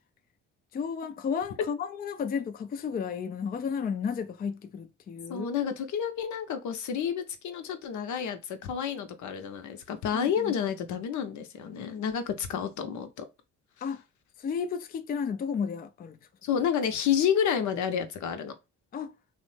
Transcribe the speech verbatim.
上腕、かわんかばんもなんか全部隠すぐらいの長さなのになぜか入ってくるっていう。そう、なんか時々なんかこうスリーブ付きのちょっと長いやつ、可愛いのとかあるじゃないですか。やっぱああいうのじゃないとダメなんですよね。長く使おうと思うと。あ、スリーブ付きってなんでどこまであるんですか、それ。そう、なんかね、肘ぐらいまであるやつがあるの。あ、